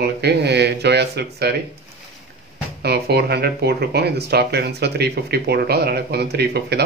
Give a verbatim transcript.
உங்களுக்கு ஜோயா சில்க் சாரீ நம்ம four hundred போட்டிருக்கோம். இது ஸ்டாக் கிளியரன்ஸில் த்ரீ ஃபிஃப்டி போட்டுட்டோம். அதனால் இப்போ வந்து த்ரீ ஃபிஃப்டி தான்.